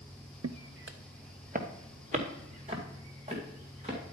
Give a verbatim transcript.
(no speech)